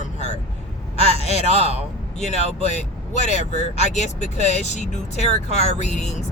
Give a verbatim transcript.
from her uh, at all, you know, but whatever. I guess because she do tarot card readings